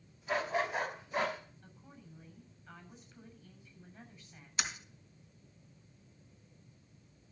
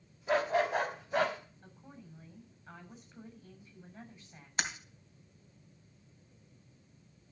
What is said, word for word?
Accordingly, I was put into another sack.